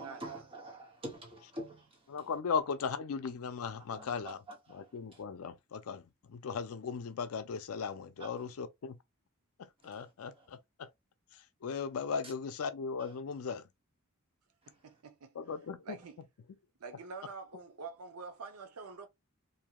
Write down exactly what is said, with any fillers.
Nakwambia wako tahajudi na makala lakini kwanza mpaka mtu hazungumzi mpaka atoe salamu eti auruhusu. Wewe babake ukisali wazungumza. Lakini naona wakongo wafanye washaondoka